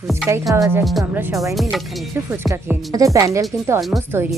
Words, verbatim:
ফুচকাই খাওয়া যাক, তো আমরা সবাই মিলে এখানে একটু ফুচকা খেয়ে নিই। আমাদের প্যান্ডেল কিন্তু অলমোস্ট তৈরি